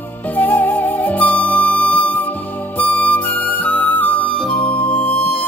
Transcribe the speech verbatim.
(no speech)